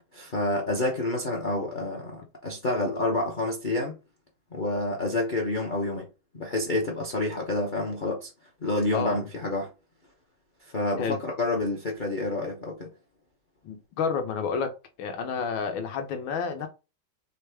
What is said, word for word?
فأذاكر مثلا أو آه، أشتغل أربع أو خمس أيام، وأذاكر يوم أو يومين، بحيث إيه تبقى صريحة كده، فاهم؟ وخلاص اللي هو اليوم بعمل اه فيه حاجة واحدة. حلو. فبفكر أجرب الفكرة دي، إيه رأيك أو كده؟ جرب، ما انا بقول لك انا الى حد ما